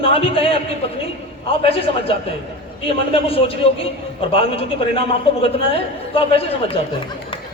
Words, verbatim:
ना भी कहे अपनी पत्नी, आप ऐसे समझ जाते हैं कि ये मन में वो सोच रही होगी और बाद में चूंकि परिणाम आपको भुगतना है तो आप ऐसे समझ जाते हैं।